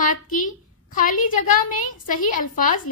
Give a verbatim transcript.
बात की, खाली जगह में सही अल्फाज